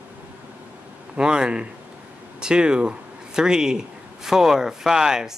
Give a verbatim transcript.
One, two, three, four, five,